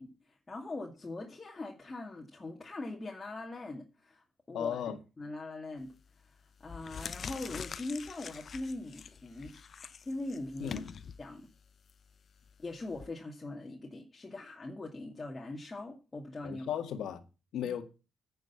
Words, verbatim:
然后我昨天还看重看了一遍《La La Land》，我很喜哦，欢《La La Land》啊、然后我今天下午还看了个影评，听了影评呢嗯，讲，也是我非常喜欢的一个电影，是一个韩国电影叫《燃烧》，我不知道你有没有燃烧是吧？没有，